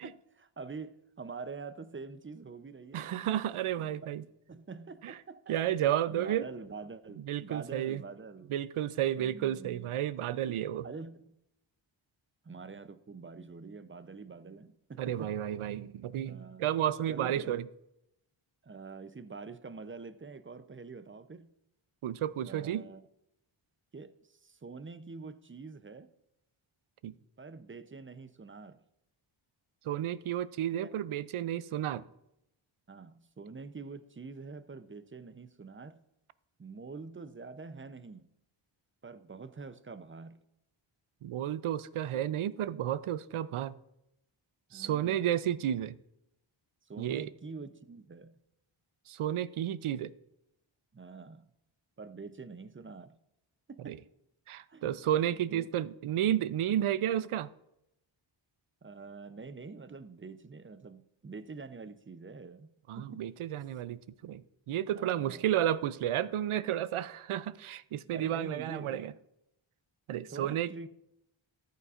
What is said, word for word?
अभी हमारे यहाँ तो सेम चीज हो भी रही है। अरे भाई भाई, क्या है जवाब दो फिर। बादल बादल। बिल्कुल सही। बादल बादल। बिल्कुल सही, बिल्कुल सही भाई, बादल ही है वो। अरे हमारे यहाँ तो खूब बारिश हो रही है, बादल ही बादल है। अरे भाई भाई भाई, अभी हाँ, कम मौसमी चलो बारिश हो रही। अ, इसी बारिश का मजा लेते हैं, एक और पहेली बताओ फिर। पूछो पूछो जी। अ, कि सोने की वो चीज है ठीक। पर बेचे नहीं सुनार। सोने की वो चीज है पर बेचे नहीं सुनार। हाँ, सोने की वो चीज है पर बेचे नहीं सुनार, मोल तो ज्यादा है नहीं पर बहुत है उसका भार। मोल तो उसका है नहीं पर बहुत है उसका भार। सोने हाँ, जैसी चीज है ये। सोने की वो चीज है। सोने की ही चीज है। हाँ, पर बेचे नहीं सुनार। अरे, तो सोने की चीज तो नींद, नींद है क्या उसका। आ, नहीं नहीं, मतलब बेचने, मतलब बेचे जाने वाली चीज है। हाँ, बेचे जाने वाली चीज है। ये तो थोड़ा हाँ, मुश्किल वाला पूछ लिया यार तुमने थोड़ा सा। इस पे अरे दिमाग नहीं, इजी लगाना है पड़ेगा। थोड़ा, अरे थोड़ा सा सोने। ट्रिक।